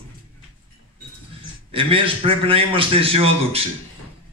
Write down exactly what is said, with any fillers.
Εμείς πρέπει να είμαστε αισιόδοξοι.